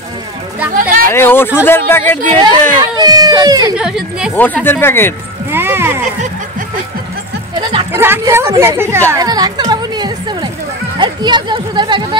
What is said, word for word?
আরে ওষুধের প্যাকেট দিয়েছে, ওষুধের প্যাকেট। হ্যাঁ এটা ডাক্তার বাবু নিয়ে এসেছে, এটা ডাক্তার বাবু নিয়ে এসেছে বলে। আর কি আছে ওষুধের প্যাকেটে?